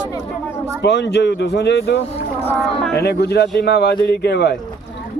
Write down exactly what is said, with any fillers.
Sponge જોયું હતું. શું જોયું હતું? એને ગુજરાતીમાં વાદળી કહેવાય.